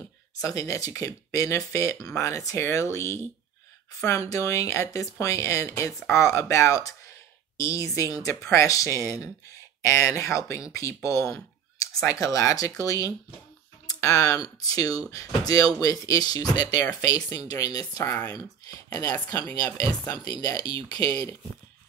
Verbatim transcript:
something that you could benefit monetarily from doing at this point, and it's all about easing depression and helping people psychologically um, to deal with issues that they're facing during this time. And that's coming up as something that you could